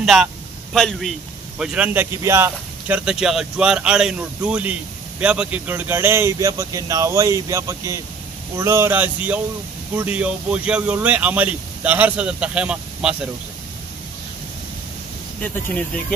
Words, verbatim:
دا پل وي په ژرنده کې بیا چېرته چې هغه جوار اړی نو ډولي بیا پکې ګړګړی بیا پکې ناوی بیا پکې اوړه راځي او ګوډي او بوجه او یو لوی عملي دا هر څه درته ښیم ما سره اوسئ دې ته چې نږدې